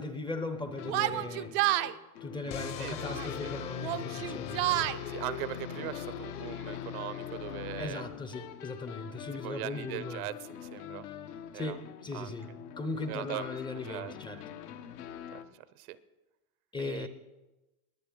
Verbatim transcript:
Devi viverlo un po' per vedere. Why won't you die? Tutte le varie catastrofi economiche. Won't you die? Sì, anche perché prima c'è stato un boom economico dove... Esatto, sì, esattamente. Tipo gli anni del jazz, mi sembra. Sì, Era, sì, sì, sì. Comunque intorno agli anni venti, certo. Certo, certo, sì. E...